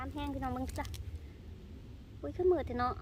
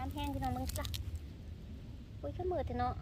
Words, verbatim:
แห้งพี่น้องมึงจ้ะอุ้ยขึ้นมือเถอะเนาะ